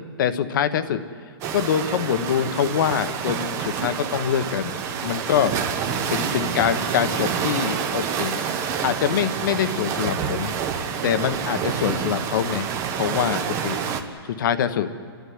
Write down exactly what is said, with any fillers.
แต่สุดท้ายท้ายสุดก็โดนเขาบ่นโดนเขาว่าจนสุดท้ายก็ต้องเลิกกันมันก็เป็นเป็นการการจบที่อาจจะไม่ไม่ได้สวยสำหรับผมแต่มันอาจจะสวยสำหรับเขาไงเพราะว่าสุดท้ายท้ายสุด